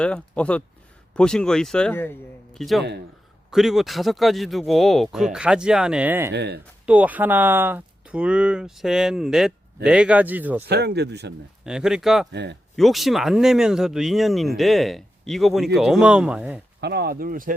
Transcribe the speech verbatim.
어서 보신 거 있어요? 예, 예, 예. 그죠? 예. 그리고 다섯 가지 두고 그 예. 가지 안에 예. 또 하나, 둘, 셋, 넷, 예. 네 가지 줬어요. 사형제 두셨네. 예, 그러니까 예. 욕심 안 내면서도 인연인데 예. 이거 보니까 어마어마해. 하나, 둘, 셋.